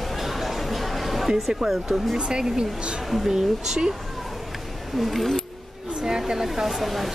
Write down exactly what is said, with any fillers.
Esse é quanto? Esse é vinte. vinte. Uhum. Essa é aquela calça lá